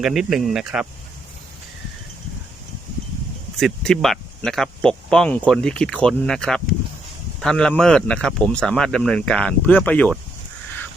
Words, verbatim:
กันนิดนึงนะครับสิทธิบัตรนะครับปกป้องคนที่คิดค้นนะครับท่านละเมิดนะครับผมสามารถดำเนินการเพื่อประโยชน์